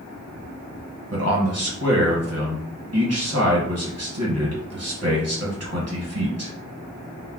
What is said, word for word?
But on the square of them, each side was extended the space of twenty feet.